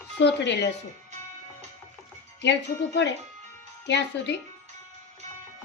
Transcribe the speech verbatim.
સોતળી લેશું. તેલ છૂટું પડે ત્યાં સુધી